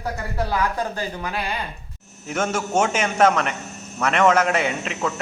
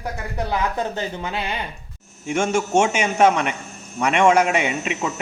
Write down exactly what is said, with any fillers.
ಕರೀತಲ್ಲ ಆ ತರದ್ದು ಇದು ಮನೆ. ಇದೊಂದು ಕೋಟೆ ಅಂತ ಮನೆ. ಮನೆ ಒಳಗಡೆ ಎಂಟ್ರಿ ಕೊಟ್ಟೆ